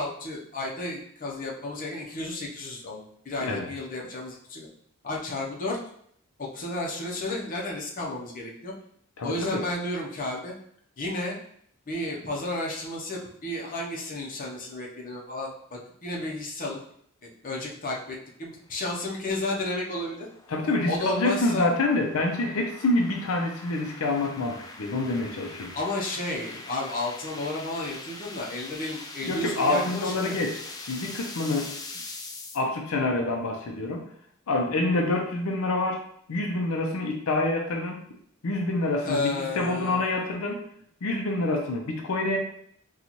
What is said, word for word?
Ayda kazı yapmamız gereken iki yüz sekiz yüz don. Bir ayda evet. bir yılda yapacağımız iki yüz. Abi çarpı dört. O kısa kadar süre süre nereden risk almamız gerekiyor. Tabii, o yüzden tabii. ben diyorum ki abi yine bir pazar araştırması yapıp bir hangisinin yükselmesini beklediğimi falan bakıp yine bilgisi alıp önceki takip ettik gibi bir şansım bir kez daha denemek olabilir. Tabii tabii risk alacaksın olmazsa... zaten de bence hepsini bir tanesiyle riske almak mantıklı değil. Onu demeye çalışıyorum. Ama şey abi altına dolara falan yatırdın da elde değil. Yok yok altına dolara geç. Bir kısmını absürt senaryodan bahsediyorum. Abi elinde dört yüz bin lira var. yüz bin lirasını iddiaya yatırdın. yüz bin lirasını ee... bir hisse buldun ona yatırdın. yüz bin lirasını Bitcoin'e